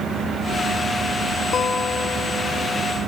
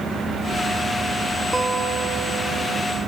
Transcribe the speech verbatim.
(no speech)